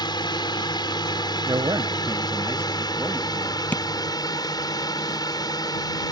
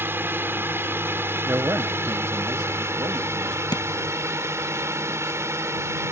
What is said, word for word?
There weren't. It was a nice, wonderful night.